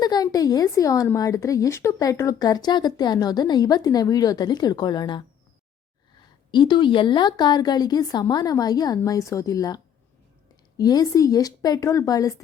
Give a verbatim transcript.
ಒಂದು ಗಂಟೆ A C on ಮಾಡಿದ್ರೆ ಎಷ್ಟು ಪೆಟ್ರೋಲ್ ಖರ್ಚಾಗುತ್ತೆ ಅನ್ನೋದನ್ನು ಇವತ್ತಿನ ವಿಡಿಯೋದಲ್ಲಿ ತಿಳ್ಕೊಳ್ಳೋಣ. ಇದು ಎಲ್ಲ ಕಾರ್ಗಳಿಗೆ ಸಮಾನವಾಗಿ ಅನ್ವಯಿಸೋದಿಲ್ಲ. ಎ ಸಿ ಎಷ್ಟು ಪೆಟ್ರೋಲ್ ಬಳಸ್ತೀವಿ